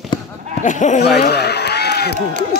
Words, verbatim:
Bye, Jack.